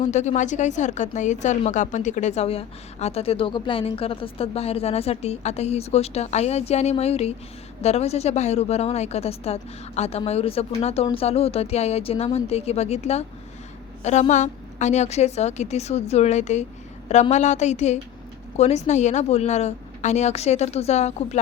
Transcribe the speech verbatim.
म्हणतो की माझी काहीच हरकत नाही, चल मग आपण तिकडे जाऊया. आता ते दोघं प्लॅनिंग करत असतात बाहेर जाण्यासाठी. आता हीच गोष्ट आई आजी आणि मयुरी दरवाजाच्या बाहेर उभं राहून ऐकत असतात. आता मयुरीचं पुन्हा तोंड चालू होतं. ती आई आजींना म्हणते की बघितलं रमा आणि अक्षयचं किती सूत जुळले ते. रमाला आता इथे कोणीच नाही आहे ना बोलणारं, आणि अक्षय तर तुझा खूप